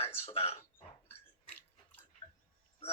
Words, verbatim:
Thanks for that.